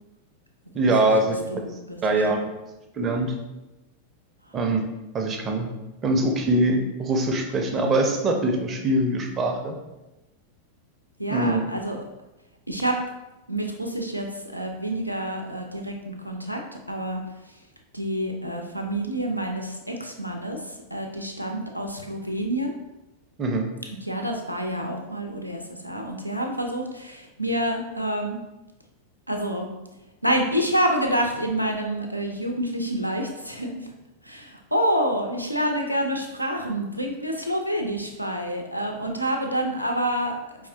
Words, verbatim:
Ja, also ich habe jetzt drei Jahre Russisch gelernt. Ähm, also ich kann ganz okay Russisch sprechen, aber es ist natürlich eine schwierige Sprache. Ja, Mhm. also ich habe mit Russisch jetzt äh, weniger äh, direkten Kontakt, aber die äh, Familie meines Ex-Mannes, äh, die stammt aus Slowenien. Mhm. Und ja, das war ja auch mal U d S S R. Und sie haben versucht, mir, ähm, also, nein, ich habe gedacht in meinem äh, jugendlichen Leichtsinn, oh, ich lerne gerne Sprachen, bringt mir Slowenisch bei. Äh, und habe dann aber